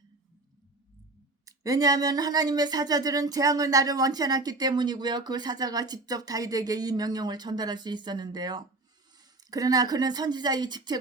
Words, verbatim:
왜냐하면 하나님의 사자들은 재앙을 나를 원치 않았기 때문이고요. 그 사자가 직접 다윗에게 이 명령을 전달할 수 있었는데요. 그러나 그는 선지자의 직책